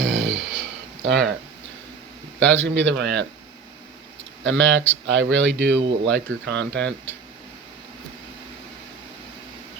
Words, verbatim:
Alright. That's going to be the rant. And Max, I really do like your content.